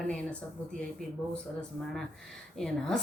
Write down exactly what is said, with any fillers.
અને એના સદબુદ્ધિ આપી, બહુ સરસ માણા. એના